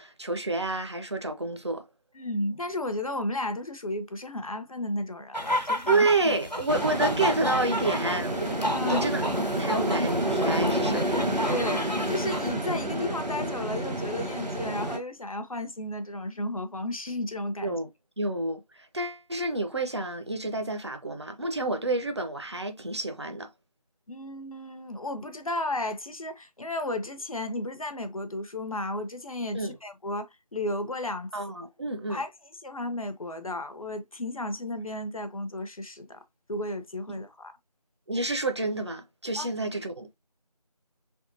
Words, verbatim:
求学啊，还是说找工作？嗯，但是我觉得我们俩都是属于不是很安分的那种人。对，我我能 get 到一点，我真的很太不太喜爱这生活。对，就是你在一个地方待久了又觉得厌倦，然后又想要换新的这种生活方式，这种感觉。有有，但是你会想一直待在法国吗？目前我对日本我还挺喜欢的。嗯，我不知道哎，其实因为我之前你不是在美国读书嘛，我之前也去嗯美国旅游过两次，哦，嗯我还嗯，挺喜欢美国的，我挺想去那边再工作试试的，如果有机会的话。你是说真的吗？就现在这种